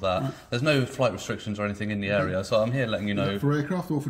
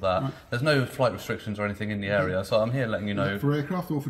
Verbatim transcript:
that. Right. There's no flight restrictions or anything in the area, so I'm here letting you know. For aircraft or for